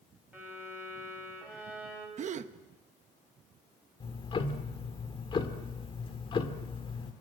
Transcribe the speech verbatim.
(no speech)